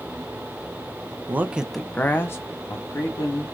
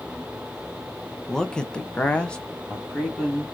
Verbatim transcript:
Look at the grass, all creeping.